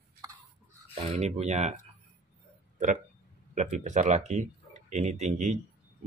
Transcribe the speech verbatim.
Yang ini punya truk lebih besar lagi, ini tinggi